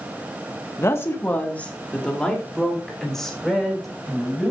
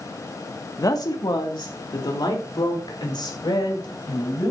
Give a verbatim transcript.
Thus it was that the light broke and spread in